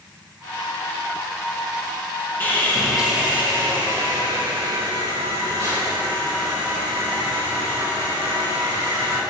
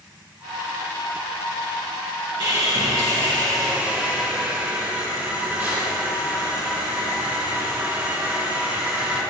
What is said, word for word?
(no speech)